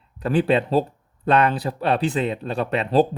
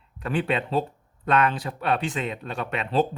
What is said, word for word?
ก็มีแปดหกลางพิเศษแล้วก็แปดหก